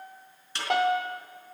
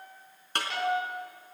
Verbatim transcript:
(no speech)